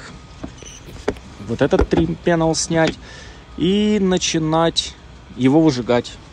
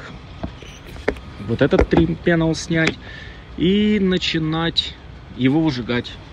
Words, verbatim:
вот этот трим-пенал снять и начинать его выжигать.